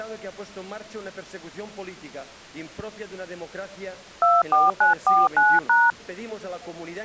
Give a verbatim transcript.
que ha puesto en marcha una persecución política impropia de una democracia en la Europa del siglo veintiuno. Pedimos a la comunidad